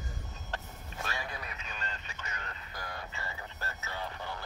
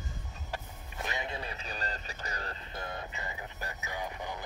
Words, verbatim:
Give me a few minutes to clear this uh, track and spectra off.